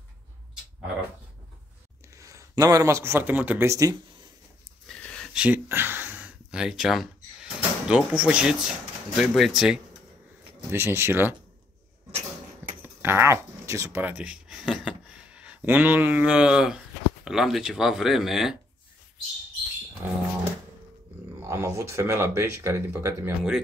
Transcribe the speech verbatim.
Arată. N-am mai rămas cu foarte multe bestii. Și aici am două pufășiți, doi băieței de șinșilă. Au, ce supărat ești. Unul l-am de ceva vreme. Am avut femela bej care din păcate mi-a murit.